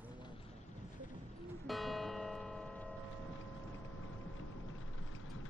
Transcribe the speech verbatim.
(no speech)